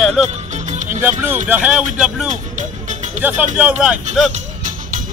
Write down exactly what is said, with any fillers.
Look, in the blue, the hair with the blue. Just on your right, look.